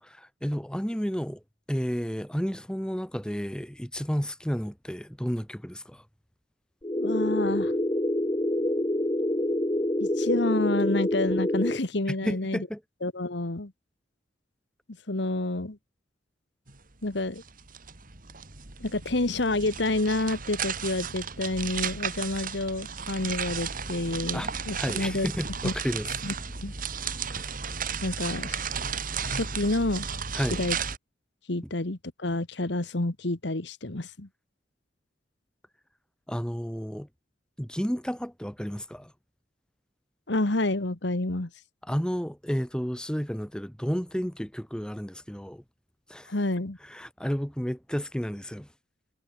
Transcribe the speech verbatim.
えっと、アニメの、えー、アニソンの中で一番好きなのってどんな曲ですか？わあ、一番はなんかなかなか決められないですけど、その、なんか、なんかテンション上げたいなーって時は絶対にお邪魔女カーニバルっていう、あ、はい。メロディわかります。なんか初期のはい。時代聞いたりとか、キャラソン聞いたりしてますね。あのー銀魂ってわかりますか？あ、はい、わかります。あの、えっと、主題歌になってるドンテンっていう曲があるんですけど、はい。あれ僕めっちゃ好きなんですよ。